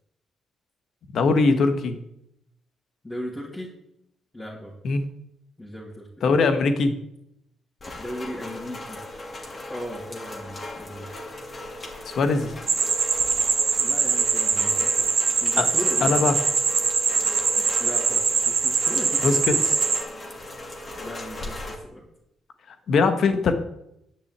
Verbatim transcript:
دوري تركي. دوري تركي؟ لا برضه. مم. مش دوري تركي. دوري امريكي. دوري امريكي. اه دوري امريكي. سواريز. لا يعني كده. ألابا. لا بوسكيتس. لا مش بوسكيتس. بيلعب في انتر.